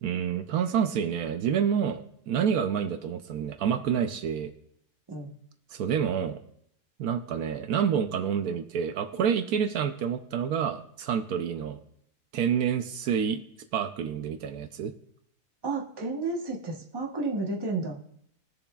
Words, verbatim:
うん、炭酸水ね、自分も何がうまいんだと思ってたんでね、甘くないし、うん。そう、でも、なんかね、何本か飲んでみて、あ、これいけるじゃんって思ったのが、サントリーの天然水スパークリングみたいなやつ。あ、天然水ってスパークリング出てんだ。